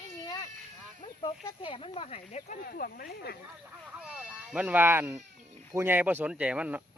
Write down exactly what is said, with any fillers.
เนี่ยมันตกกระแถมันบ่หายเด็กก็ถ่วงมันไม่หายมันวานผู้ใหญ่บ่สนใจมันเนาะ